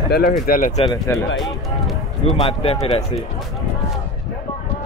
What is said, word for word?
चलो फिर चलो चलो चलो, घुमाते हैं फिर ऐसे ही।